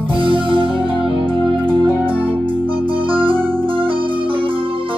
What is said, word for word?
(no speech)